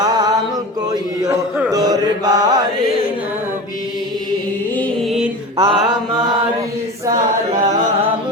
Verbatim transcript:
সালাম কইও দরবারে নবী আমারি সালাম